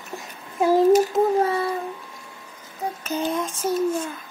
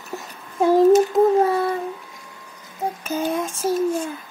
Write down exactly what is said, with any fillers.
Yang ini pulang ke kreasinya.